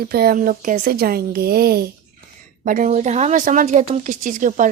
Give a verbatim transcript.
फिर हम लोग कैसे जाएंगे? बटन बोलते हाँ मैं समझ गया तुम किस चीज़ के ऊपर